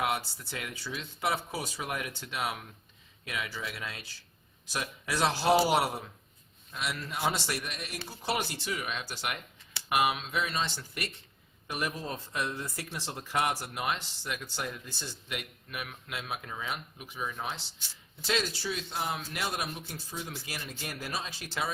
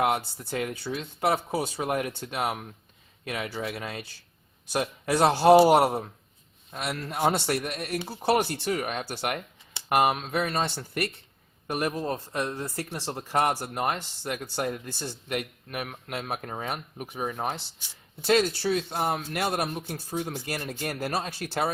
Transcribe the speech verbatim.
cards, to tell you the truth, but of course related to, um, you know, Dragon Age. So there's a whole lot of them, and honestly, in good quality too, I have to say. Um, very nice and thick. The level of uh, the thickness of the cards are nice. They could say that this is they no no mucking around. Looks very nice. To tell you the truth, um, now that I'm looking through them again and again, they're not actually tarot